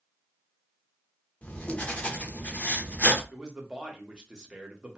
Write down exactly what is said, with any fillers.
It was the body which despaired of the